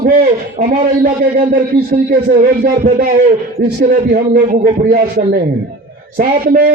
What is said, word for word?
हो, हमारे इलाके के अंदर किस तरीके से रोजगार पैदा हो, इसके लिए भी हम लोगों को प्रयास करने हैं। साथ में